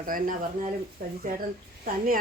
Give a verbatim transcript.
എന്നാ പറഞ്ഞാലും സജിച്ചേട്ടൻ തന്നെയാണ്